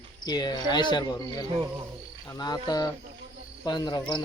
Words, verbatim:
Eicher भरून गेला. आणि आता पंधरा पंधरा